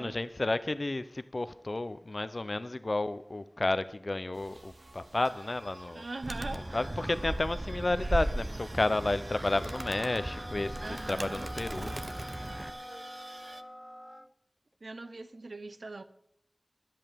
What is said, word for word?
Gente, será que ele se portou mais ou menos igual o, o cara que ganhou o papado, né, lá no... Uhum. Porque tem até uma similaridade, né, porque o cara lá, ele trabalhava no México, esse ele trabalhou no Peru. Eu não vi essa entrevista, não.